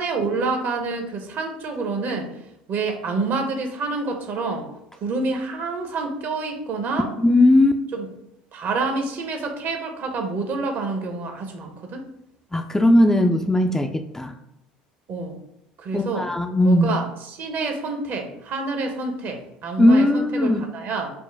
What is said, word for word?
산에 올라가는 그 산 쪽으로는 왜 악마들이 사는 것처럼 구름이 항상 껴있거나 음. 좀 바람이 심해서 케이블카가 못 올라가는 경우가 아주 많거든? 아, 그러면은 무슨 말인지 알겠다. 어, 그래서 뭔가, 음. 너가 신의 선택, 하늘의 선택, 악마의 음. 선택을 받아야